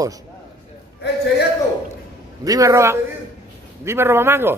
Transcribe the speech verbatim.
¡Eh, Cheyeto! Dime, roba. Dime, roba mango.